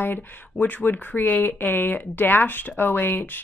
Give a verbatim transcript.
which would create a dashed O H